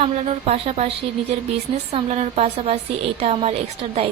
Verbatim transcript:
সামলানোর পাশাপাশি নিজের বিজনেস সামলানোর পাশাপাশি এটা আমার এক্সট্রা দায়িত্ব।